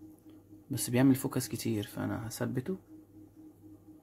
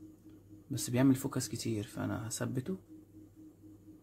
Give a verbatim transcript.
بس بيعمل فوكس كتير، فانا هثبته